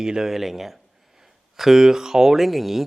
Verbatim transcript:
เลยอะไรเงี้ยคือเขาเล่นอย่างนี้